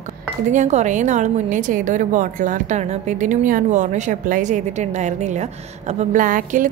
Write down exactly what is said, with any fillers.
ഇത് ഞാൻ കുറേ നാൾ മുന്നേ ചെയ്ത ഒരു ബോട്ടിൽ ആർട്ടാണ്. അപ്പോൾ ഇതിനും ഞാൻ വാർണിഷ് അപ്ലൈ ചെയ്തിട്ടുണ്ടായിരുന്നില്ല. അപ്പോൾ ബ്ലാക്കിൽ